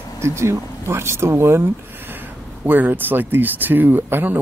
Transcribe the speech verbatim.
Did you watch the one where it's like these two, I don't know